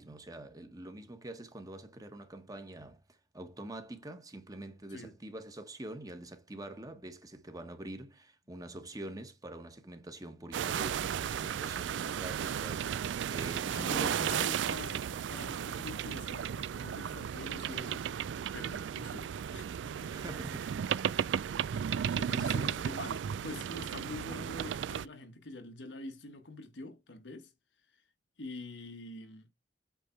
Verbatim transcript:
O sea, el- lo mismo que haces cuando vas a crear una campaña automática, simplemente Sí, desactivas esa opción y al desactivarla ves que se te van a abrir unas opciones para una segmentación por interés, una segmentación demográfica, eh, pues le está funcionando de pronto a la gente que ya, ya la ha visto y no convirtió, tal vez. Y,